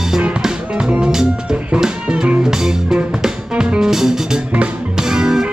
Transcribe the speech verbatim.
(no speech)